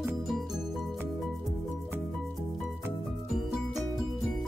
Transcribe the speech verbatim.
(no speech)